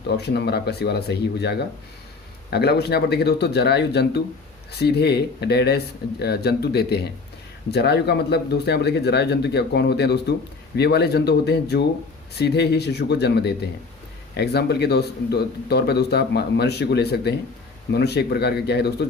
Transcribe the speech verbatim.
तो option number आपका सी वाला सही हो जाएगा। अगला क्वेश्चन यहाँ पर देखिए दोस्तों, जरायु जंतु सीधे डैडैश जंतु देते हैं। जरायु का मतलब दोस्तों यहाँ पर देखिए, जरायु जंतु क्या कौन होते हैं दोस्तों, वे वाले जंतु होते हैं जो सीधे ही शिशु को जन्म देते हैं। एग्जाम्पल के दोस्त दो, तौर पर दोस्तों आप मनुष्य को ले सकते हैं। मनुष्य एक प्रकार का क्या है दोस्तों,